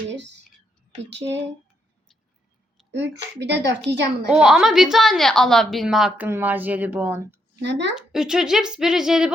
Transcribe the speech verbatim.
Bir, iki, üç, bir de dört yiyeceğim bunları. O ama bir tane alabilme hakkın var jelibon. Neden? Üçü cips, biri jelibon.